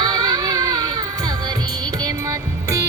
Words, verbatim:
ಅವರಿಗೆ ಮತ್ತೆ